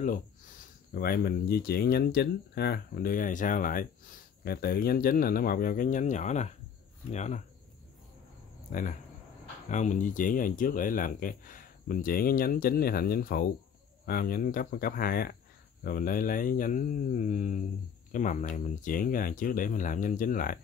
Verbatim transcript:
luôn. Vì vậy mình di chuyển nhánh chính ha, mình đưa cái này sao lại, rồi tự nhánh chính là nó mọc vào cái nhánh nhỏ nè, nhỏ nè, đây nè, không mình di chuyển ra trước để làm cái mình chuyển cái nhánh chính này thành nhánh phụ, không, nhánh cấp cấp hai á, rồi mình để lấy nhánh cái mầm này mình chuyển ra trước để mình làm nhánh chính lại.